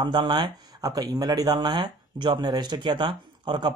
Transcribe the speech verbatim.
नाम डालना है, आपका ईमेल आईडी डालना है जो आपने रजिस्टर किया था, और आपका